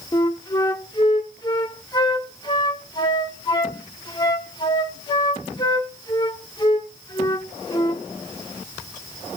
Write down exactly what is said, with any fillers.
(no speech)